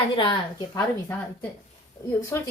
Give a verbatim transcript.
아니라 이렇게 발음이 이상한, 솔직히